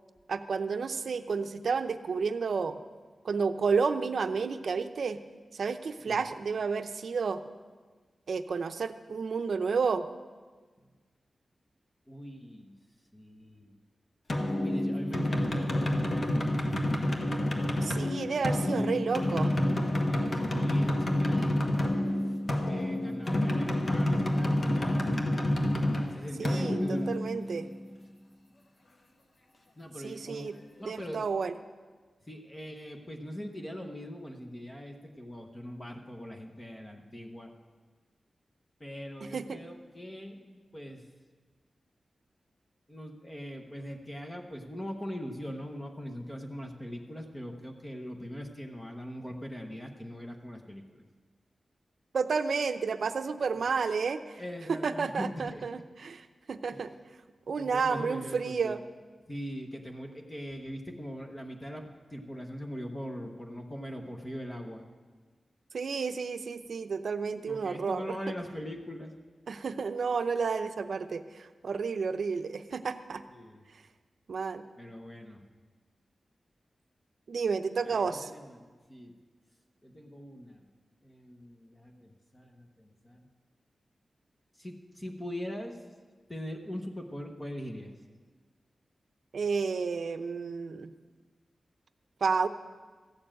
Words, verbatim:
a cuando, no sé, cuando se estaban descubriendo, cuando Colón vino a América, ¿viste? ¿Sabés qué flash debe haber sido eh, conocer un mundo nuevo? Uy, sí. Mire, yo- a mí me- Sí, debe haber sido re loco. sí, eh, la navegar en el mar y tal, se sentía como Sí, muy... totalmente. No, pero Sí, sí, como... No, debe haber estado pero bueno. sí, eh, pues no sentiría lo mismo, bueno, sentiría este que, wow, estoy en un barco con la gente de la antigua, pero yo creo que, pues, nos- eh, pues el que haga, pues uno va con ilusión, ¿no? Uno va con ilusión que va a ser como las películas, pero creo que lo primero es que nos va a dar un golpe de realidad que no era como las películas. Totalmente, la pasa súper mal, ¿eh? Exactamente. Que Un te hambre, un mueres frío. porque, sí, que te mueres, que, que viste como la mitad de la tripulación se murió por, por no comer o por frío del agua. Sí, sí, sí, sí, totalmente un Como que esto no lo horror. valen las películas. No, no la dan esa parte. Horrible, horrible. Sí, Mal. pero bueno. Dime, te toca a Eh, vos. déjame, sí, yo tengo una. Em, déjame pensar, déjame pensar. Si, si pudieras tener un superpoder, ¿cuál elegirías? Eh, Pau.